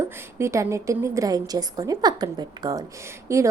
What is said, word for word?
వీటన్నిటిని గ్రైండ్ చేసుకొని పక్కన పెట్టుకోవాలి. ఈలో